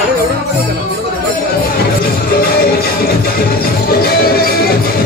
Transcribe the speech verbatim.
(no speech)